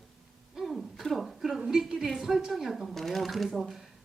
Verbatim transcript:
음, 그런 그런 우리끼리의 설정이었던 거예요. 그래서